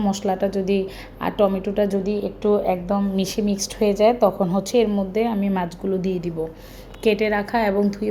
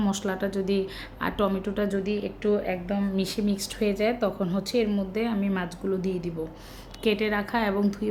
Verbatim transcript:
মশলাটা যদি আর টমেটোটা যদি একটু একদম মিশে মিক্সড হয়ে যায় তখন হচ্ছে এর মধ্যে আমি মাছগুলো দিয়ে দিব। কেটে রাখা এবং ধুয়ে